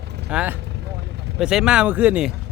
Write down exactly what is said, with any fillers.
ฮะไปใส่มาเมื่อคืนนี่